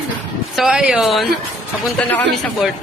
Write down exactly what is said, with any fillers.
So, ayun. Papunta na kami sa port.